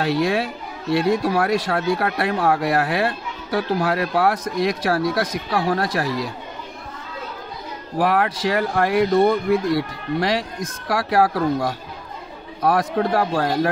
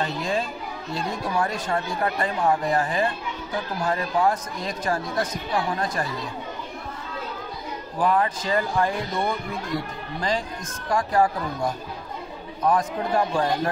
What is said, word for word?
चाहिए। यदि तुम्हारी शादी का टाइम आ गया है तो तुम्हारे पास एक चांदी का सिक्का होना चाहिए। What shell I do with it, मैं इसका क्या करूँगा। Asked the boy,